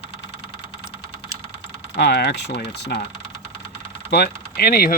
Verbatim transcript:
Uh, actually, it's not. But anywho,